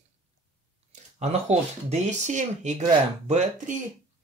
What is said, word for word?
А на ход дэ семь играем бэ три.